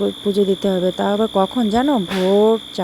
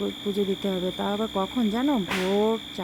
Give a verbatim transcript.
পুজো দিতে হবে। তা আবার কখন জানো, ভোর